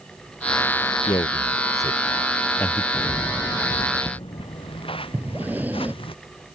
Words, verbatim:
Yo, sick.